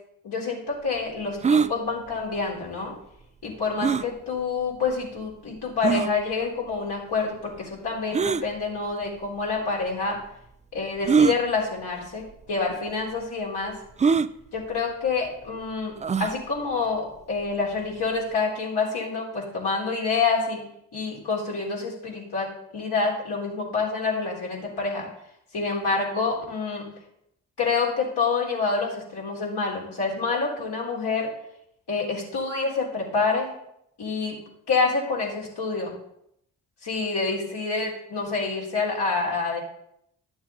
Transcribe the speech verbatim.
yo siento que los tiempos van cambiando, ¿no? Y por más que tú, pues si tú y tu pareja lleguen como a un acuerdo, porque eso también depende, ¿no? De cómo la pareja eh, decide relacionarse, llevar finanzas y demás. Yo creo que mm, así como eh, las religiones, cada quien va haciendo, pues tomando ideas y, y construyendo su espiritualidad, lo mismo pasa en las relaciones de pareja. Sin embargo, mm, creo que todo llevado a los extremos es malo. O sea, es malo que una mujer eh, estudie, se prepare y ¿qué hace con ese estudio? Si decide, no sé, irse a, a, a